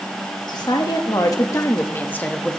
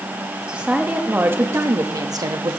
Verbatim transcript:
Society at large would die with me instead of with